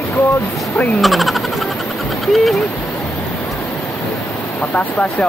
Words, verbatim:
Cold Spring. Patas-tas siya.